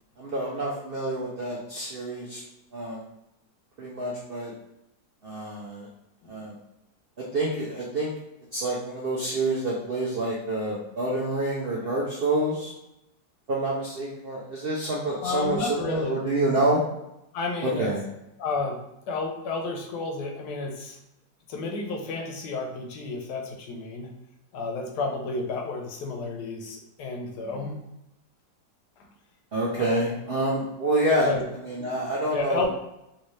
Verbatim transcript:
I'm not, I'm not familiar with that series, um, pretty much, but uh, uh, I think I think it's like one of those series that plays like uh, Elden Ring or Dark Souls, if I'm not mistaken. Or is this something Um, something not similar, really. or do you know? I mean, it's Okay. um, El- Elder Scrolls. I mean, it's it's a medieval fantasy R P G, if that's what you mean. Uh, that's probably about where the similarities end, though. Okay. Um. Well, yeah. But I mean, I, I don't yeah, El- know.